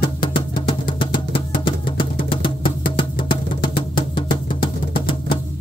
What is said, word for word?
(no speech)